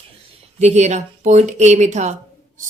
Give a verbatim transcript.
देखिए ना, point A में था